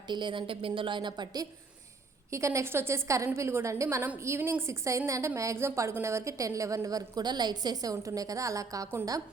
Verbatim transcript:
పట్టి లేదంటే బిందెలో అయినా పట్టి. ఇక నెక్స్ట్ వచ్చేసి కరెంట్ బిల్ కూడా అండి, మనం ఈవినింగ్ సిక్స్ అయింది అంటే మ్యాక్సిమం పడుకునే వరకు టెన్ లెవెన్ వరకు కూడా లైట్స్ వేసే ఉంటున్నాయి కదా, అలా కాకుండా